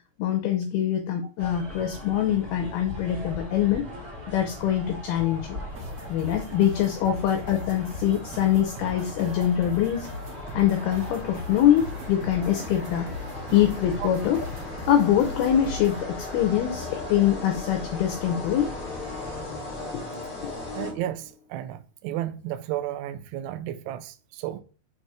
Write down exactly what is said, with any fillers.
Mountains give you the uh, crisp morning and unpredictable element that's going to challenge you. Whereas beaches offer a sun- sea- sunny skies, a gentle breeze, and the comfort of knowing you can escape the heat with water. A both climate shape the experience in a such distinct way. Uh, yes, and uh, even the flora and fauna differs so